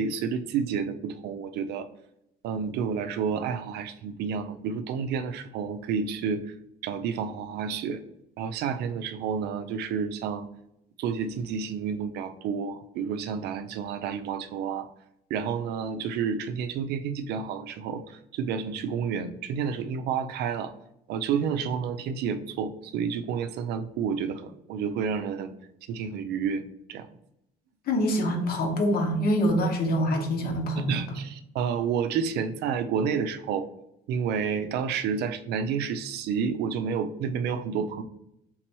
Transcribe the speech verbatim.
随着季节的不同，我觉得，嗯，对我来说爱好还是挺不一样的。比如说冬天的时候可以去找地方滑滑雪，然后夏天的时候呢，就是像做一些竞技性运动比较多，比如说像打篮球啊、打羽毛球啊。然后呢，就是春天、秋天天气比较好的时候，就比较喜欢去公园。春天的时候樱花开了，然后秋天的时候呢天气也不错，所以去公园散散步，我觉得很，我觉得会让人很心情很愉悦，这样。那你喜欢跑步吗？因为有段时间我还挺喜欢跑步的。呃，我之前在国内的时候，因为当时在南京实习，我就没有那边没有很多朋友，